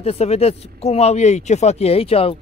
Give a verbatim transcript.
Să vedeți cum au ei, ce fac ei aici.